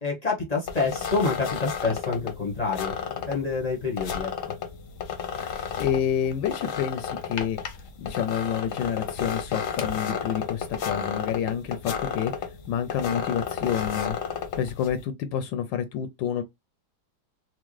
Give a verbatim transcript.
Eh, capita spesso, ma capita spesso anche al contrario. Dipende dai periodi, ecco. E invece pensi che, diciamo, le nuove generazioni soffrano di più di questa cosa? Magari anche il fatto che mancano motivazioni, no? Cioè, siccome tutti possono fare tutto, uno